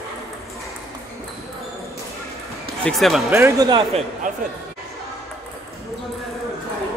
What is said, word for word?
six seven. Very good, Alfred. Alfred.